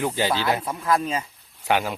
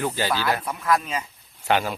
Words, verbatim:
ลูกใหญ่ดีนะสารสำคัญไงสารสำคัญ